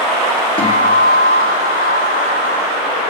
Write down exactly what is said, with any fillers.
(no speech)